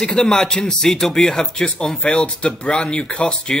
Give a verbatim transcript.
You can imagine Z W have just unveiled the brand new costume